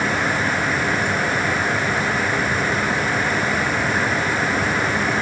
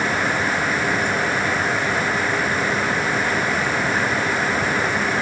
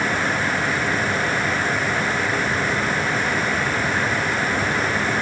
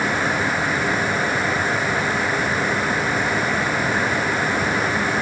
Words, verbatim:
(no speech)